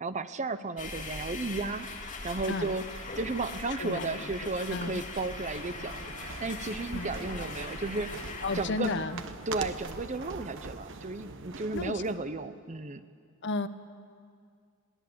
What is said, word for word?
然后把馅儿放到中间，然后一压，然后就嗯，就是网上说的出来了，是说是可以嗯。包出来一个饺子，但是其实一点儿用都没有，就是哦，整个真的啊？对，整个就漏下去了，就是一就是没有任何用，嗯。嗯。